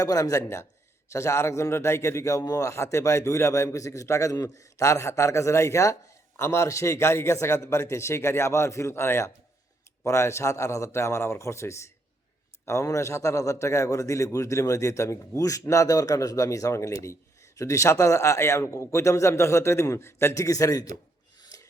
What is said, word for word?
এখন আমি জানি না শেষে আরেকজনের ডাইকা ডুইকা হাতে পায়ে ধইরা পায় আমি কিছু কিছু টাকা তার তার কাছে রাইখা আমার সেই গাড়ি গেছে বাড়িতে সেই গাড়ি আবার ফেরত আনাইয়া প্রায় সাত আট হাজার টাকা আমার আবার খরচ হয়েছে। আমার মনে হয় সাত আট হাজার টাকা করে দিলে ঘুষ দিলে মনে দিয়ে তো আমি ঘুষ না দেওয়ার কারণে শুধু আমি সামান কিনে দিই। যদি সাত হাজার কইতাম যে আমি দশ হাজার টাকা দিব তাহলে ঠিকই ছেড়ে দিত।